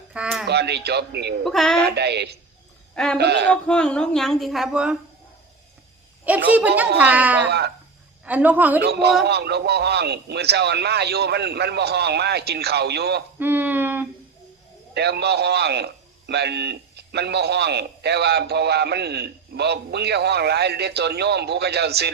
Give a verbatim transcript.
ก่อนที่จบนี่ก็ได้อ่าบ่มีนกห้องนกหยังติค่ะบ่เอฟซีเพิ่นยังท่าอันนกห้องก็ดิบ่ห้องนกบ่ห้องมื้อเช้ามันมาอยู่มันมันบ่ห้องมากินข้าวอยู่อืมแต่บ่ห้องมันมันบ่ห้องแต่ว่าเพราะว่ามันบ่มึงอย่าห้องหลายเด้ตนโยมผู้เขาเจ้าซื้อ